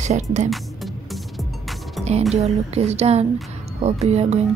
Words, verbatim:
set them. And your look is done. Hope you are going